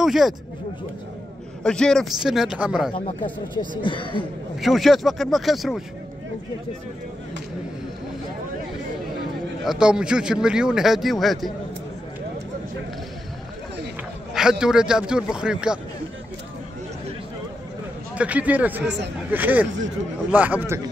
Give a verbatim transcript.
زوجات الجيرة في السن هاد الحمراء ما كسروش يا سيدي بشوشات باقي ما كسروش عطاهم جوج المليون هادي وهادي حد ولاد عبدون بخريبكا انت كي داير بخير الله يحفظك.